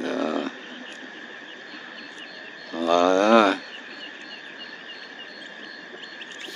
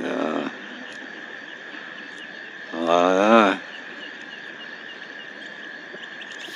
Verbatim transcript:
Uh, uh,